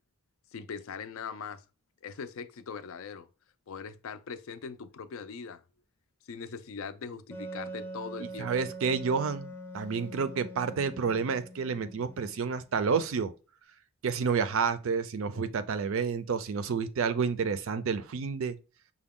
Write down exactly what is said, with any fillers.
sin pensar en nada más. Eso es éxito verdadero, poder estar presente en tu propia vida, sin necesidad de justificarte todo el ¿Y tiempo. ¿Sabes qué, Johan? También creo que parte del problema es que le metimos presión hasta al ocio. Que si no viajaste, si no fuiste a tal evento, si no subiste algo interesante el finde,